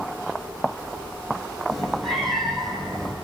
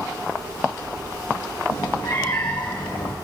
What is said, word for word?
(no speech)